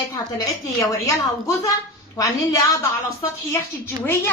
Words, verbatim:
طلعت لي هي وعيالها وجوزها وعاملين لي قاعده على السطح يا اختي وهي